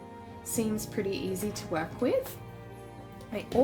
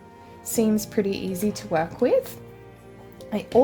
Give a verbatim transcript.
seems pretty easy to work with. I